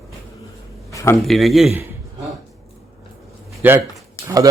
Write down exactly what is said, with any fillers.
শান্তি নাকি? হ্যাঁ, যাক খাওয়া